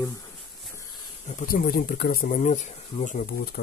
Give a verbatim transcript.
А потом в один прекрасный момент нужно будет